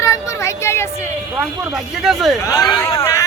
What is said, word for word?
রংপুর ভাগ্যে গেছে রংপুর ভাগ্যে গেছে